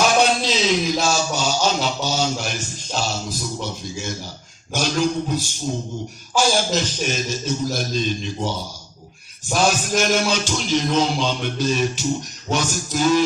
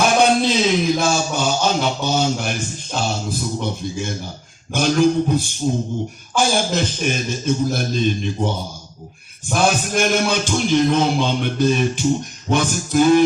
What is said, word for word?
abaningi laba angabanga isihlangu sokubavikela nalobu busuku ayabehlele ekulaleni kwabo. Sasilele emathunjini omama bethu wasigcina